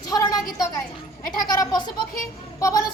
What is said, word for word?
ଝରଣା ଗୀତ ଗାଏ। ଏଠାକାର ପଶୁପକ୍ଷୀ ପବନ